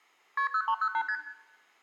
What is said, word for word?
(no speech)